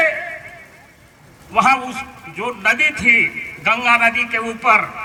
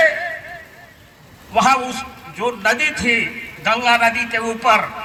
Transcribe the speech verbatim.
वहाँ उस जो नदी थी गंगा नदी के ऊपर